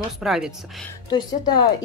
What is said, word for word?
справится. То есть это